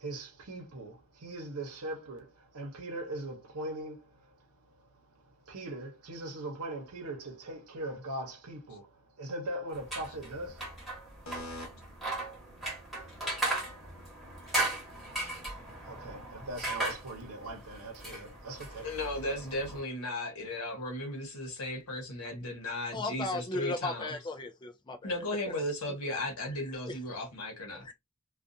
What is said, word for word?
his people. He is the shepherd. And Peter is appointing Peter, Jesus is appointing Peter to take care of God's people. Isn't that what a prophet does? Okay, if that's not a sport, you didn't like that. That's good. That's okay. No, that's definitely not it at all. Remember, this is the same person that denied oh, Jesus three times. My bad. Go ahead, sis. My bad. No, go ahead, Brother Sophia. I, I didn't know if you were off mic or not.